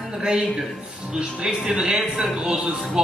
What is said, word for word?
Regeln. Du sprichst den Rätselgroßes Wort.